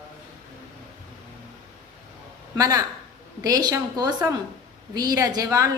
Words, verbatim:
మన దేశం కోసం వీర జవాన్ల